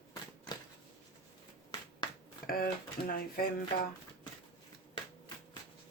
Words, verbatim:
of November